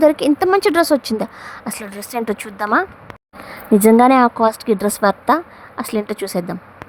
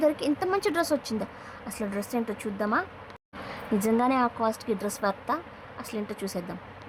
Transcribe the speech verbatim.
ధరకి ఇంత మంచి డ్రెస్ వచ్చిందా? అసలు డ్రెస్ ఏంటో చూద్దామా? నిజంగానే ఆ కాస్ట్కి డ్రెస్ వర్తా? అసలు ఏంటో చూసేద్దాం.